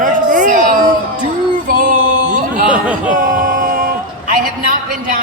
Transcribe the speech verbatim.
So Duval. Um, I have not been down